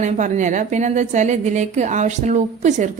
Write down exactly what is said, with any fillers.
ഞാൻ പറഞ്ഞുതരാം. പിന്നെ എന്താ വെച്ചാൽ ഇതിലേക്ക് ആവശ്യത്തിനുള്ള ഉപ്പ് ചേർത്ത്